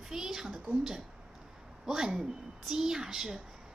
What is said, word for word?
非常的工整。我很惊讶是